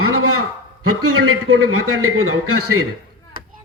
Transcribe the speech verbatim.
ಮಾನವ ಹಕ್ಕುಗಳನ್ನ ಇಟ್ಕೊಂಡು ಮಾತಾಡ್ಲಿಕ್ಕೆ ಒಂದು ಅವಕಾಶ ಇದೆ.